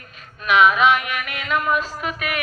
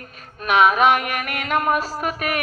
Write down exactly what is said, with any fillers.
नारायणी नमस्तुते।